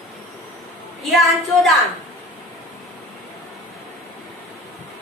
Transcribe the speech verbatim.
Ian Jordan.